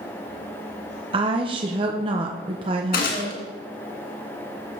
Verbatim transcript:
I should hope not, replied Humphrey.